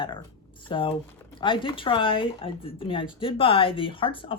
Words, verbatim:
better. So I did try, I, did, I mean, I did buy the Hearts of